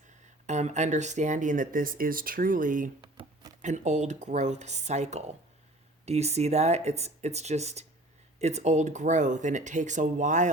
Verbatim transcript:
um, understanding that this is truly an old growth cycle. Do you see that? It's, it's just, it's old growth, and it takes a while